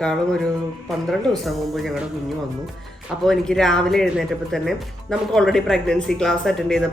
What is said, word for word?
നാളും ഒരു പന്ത്രണ്ട് ദിവസം മുമ്പ് ഞങ്ങളുടെ കുഞ്ഞ് വന്നു. അപ്പോൾ എനിക്ക് രാവിലെ എഴുന്നേറ്റപ്പോൾ തന്നെ നമുക്ക് ഓൾറെഡി പ്രഗ്നൻസി ക്ലാസ് അറ്റൻഡ് ചെയ്ത